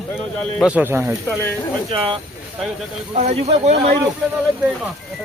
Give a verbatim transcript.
બસો છાસઠ.